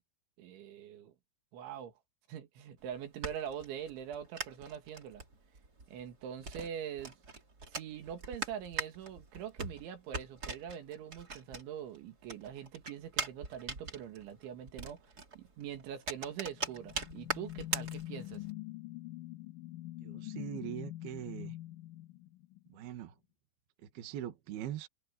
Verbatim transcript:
Eh, wow. Realmente no era la voz de él, era otra persona haciéndola. Entonces, si no pensar en eso, creo que me iría por eso, por ir a vender humos pensando y que la gente piense que tengo talento, pero relativamente no, mientras que no se descubra. ¿Y tú qué tal? ¿Qué piensas? Yo sí diría que, bueno, es que si lo pienso,